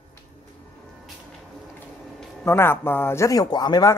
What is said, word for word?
Nó nạp uh, rất hiệu quả mấy bác